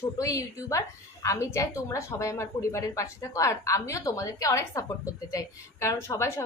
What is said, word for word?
ছোট ইউটিউবার। আমি চাই তোমরা সবাই আমার পরিবারের পাশে থাকো, আর আমিও তোমাদেরকে অনেক সাপোর্ট করতে চাই, কারণ সবাই